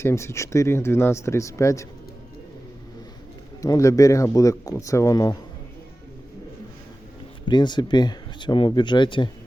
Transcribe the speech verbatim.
сімдесят чотири дванадцять тридцять п'ять. Ну, для берега буде це воно. В принципі, в цьому бюджеті